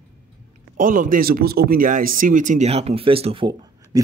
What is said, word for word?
All of them suppose open their eyes, see wetin dey happen first of all.